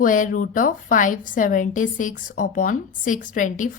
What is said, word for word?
square root of five seventy-six upon six twenty-four.